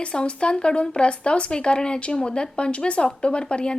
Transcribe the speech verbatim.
संस्थांकडून प्रस्ताव स्वीकारण्याची मुदत पंचवीस ऑक्टोबर पर्यंत